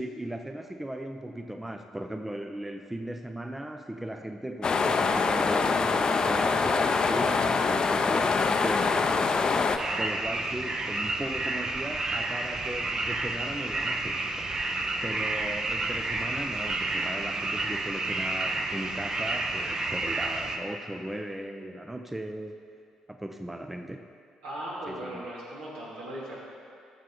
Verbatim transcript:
Y la cena sí que varía un poquito más. Por ejemplo, el, el fin de semana sí que la gente... Pues... Con lo cual, sí, un poco como decía, acaba de, de cenar a medianoche. Pero entre semana no, entre semana la gente sí que suele cenar en casa pues, sobre las ocho o nueve de la noche aproximadamente. Ah, Sí, pues sí. bueno, no es como tanta la diferencia.